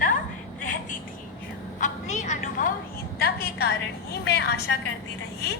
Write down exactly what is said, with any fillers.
रहती थी। अपनी अनुभवहीनता के कारण ही मैं आशा करती रही